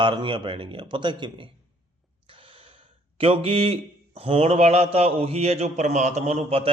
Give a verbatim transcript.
ਉਤਾਰਨੀਆਂ ਪੈਣਗੀਆਂ। ਪਤਾ ਕਿਵੇਂ? ਕਿਉਂਕਿ ਹੋਣ ਵਾਲਾ ਤਾਂ ਉਹੀ ਹੈ ਜੋ ਪਰਮਾਤਮਾ ਨੂੰ ਪਤਾ